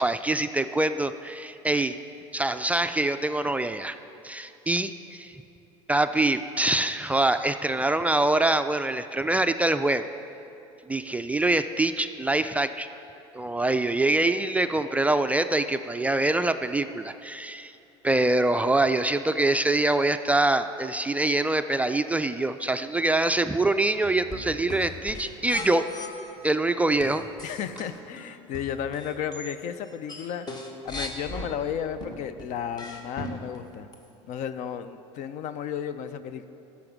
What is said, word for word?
Pa, es que si te cuento, ey, o sea, tú sabes que yo tengo novia ya. Y, papi, joda, estrenaron ahora, bueno, el estreno es ahorita el jueves. Dije, Lilo y Stitch Live Action. No, ay, yo llegué y le compré la boleta y que para ir a vernos la película. Pero, joda, yo siento que ese día voy a estar el cine lleno de peladitos y yo. O sea, siento que van a ser puro niño y entonces Lilo y Stitch y yo, el único viejo. Sí, yo también lo creo, porque es que esa película, a mí, yo no me la voy a ir a ver porque la animada no me gusta. No sé, no, tengo un amor y odio con esa película.